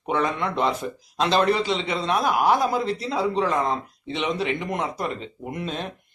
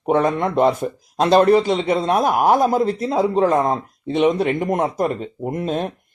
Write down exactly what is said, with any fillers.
குரலன்னா dwarf. அந்த வடிவத்தில் இருக்கிறதுனால ஆலமர் வித்தின் அருங்குரலானான். இதுல வந்து ரெண்டு மூணு அர்த்தம் இருக்கு. ஒன்று,